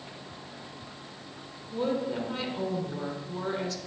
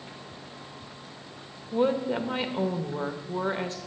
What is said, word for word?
Would that my own work were as